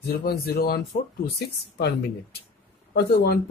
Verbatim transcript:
zero point zero one four two six per minute অর্থাৎ one